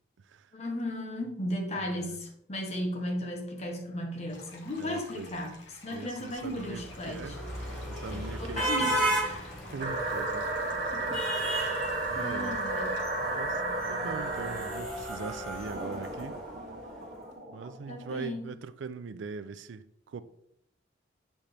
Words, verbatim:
Uhum, detalhes. Mas aí, como é que tu vai explicar isso para uma criança? Não vai explicar, porque senão a criança vai Exatamente. engolir o chiclete. Tem que Exatamente botar isso. limite. Exatamente. Ai, ai. Ai, Mas tá bom, então eu vou precisar sair agora aqui. Mas a tá gente vai, vai bem. trocando uma ideia, ver se co-